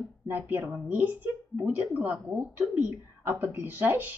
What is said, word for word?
на первом месте будет глагол to be, а подлежащий